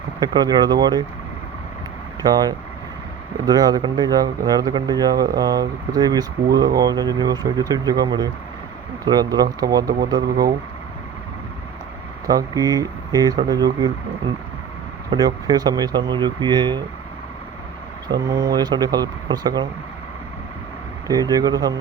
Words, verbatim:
ਆਪਣੇ ਘਰ ਦੇ ਆਲੇ ਦੁਆਲੇ ਜਾਂ ਦਰਿਆ ਦੇ ਕੰਢੇ ਜਾਂ ਨਹਿਰ ਦੇ ਕੰਢੇ ਜਾਂ ਕਿਤੇ ਵੀ ਸਕੂਲ ਕਾਲਜ ਜਾਂ ਯੂਨੀਵਰਸਿਟੀ ਜਿੱਥੇ ਵੀ ਜਗ੍ਹਾ ਮਿਲੇ ਦਰਖਤ ਵੱਧ ਪੌਦੇ ਲਗਾਓ ਤਾਂ ਕਿ ਇਹ ਸਾਡੇ ਜੋ ਕਿ ਸਾਡੇ ਔਖੇ ਸਮੇਂ ਸਾਨੂੰ ਜੋ ਕਿ ਇਹ ਸਾਨੂੰ ਇਹ ਸਾਡੇ ਹੈਲਪ ਕਰ ਸਕਣ। ਅਤੇ ਜੇਕਰ ਸਾਨੂੰ